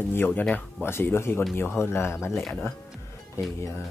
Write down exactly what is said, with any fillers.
nhiều nha anh em. Bọ xỉ đôi khi còn nhiều hơn là bán lẻ nữa. Thì